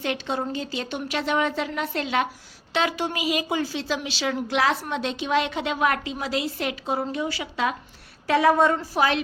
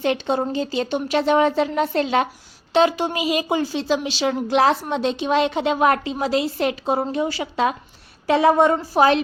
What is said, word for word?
Set करून घेते. तुमच्याजवळ जर नसेल ना तर तुम्ही हे कुल्फीचं मिश्रण ग्लासमध्ये किंवा एखाद्या वाटीमध्येही सेट करून घेऊ शकता. त्याला वरून फॉईल